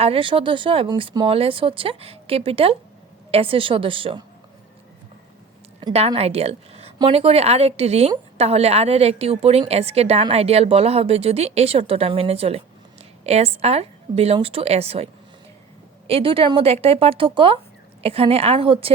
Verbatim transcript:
আর এর সদস্য এবং স্মল এস হচ্ছে ক্যাপিটাল এস এর সদস্য। ডান আইডিয়াল, মনে করি আর একটি রিং, তাহলে আর এর একটি উপরিং এসকে ডান আইডিয়াল বলা হবে যদি এই শর্তটা মেনে চলে, S R belongs to S হয়। এই দুইটার মধ্যে একটাই পার্থক্য, এখানে আর হচ্ছে